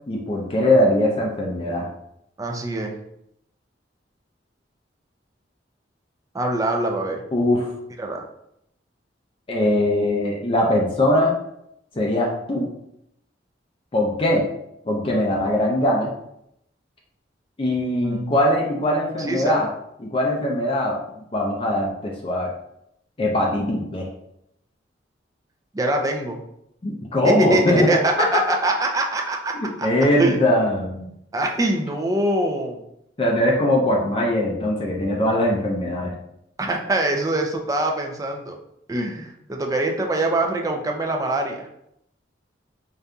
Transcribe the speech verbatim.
¿Y por qué le daría esa enfermedad? Así es. Habla, habla, para ver. Uf, Tírala. eh, la persona sería tú. ¿Por qué? Porque me da la gran gana. ¿Y cuál es, y cuál Sí, sa- enfermedad? ¿Y cuál enfermedad? Vamos a darte suave. Hepatitis B. ya la tengo. ¿Cómo? Esta. ¡Ay, no! O sea, tú eres como Quagmire, entonces, que tiene todas las enfermedades. Eso, eso estaba pensando. Te tocaría irte para allá, para África, a buscarme la malaria.